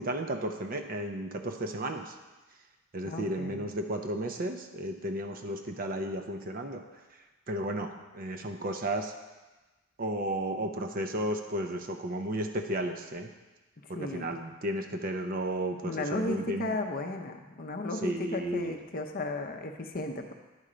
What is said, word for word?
en catorce, en catorce semanas. Es decir, en menos de cuatro meses eh, teníamos el hospital ahí ya funcionando. Pero bueno, eh, son cosas o, o procesos, pues eso, como muy especiales, ¿eh? Porque sí. Al final tienes que tenerlo, pues una eso, logística buena, una logística sí. que, que, o sea, eficiente.